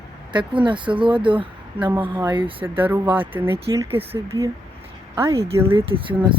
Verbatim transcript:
Таку насолоду намагаюся дарувати не тільки собі, а й ділити цю насолоду.